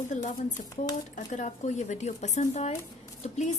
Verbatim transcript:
the love and support. अगर आपको ये वीडियो पसंद आए तो प्लीज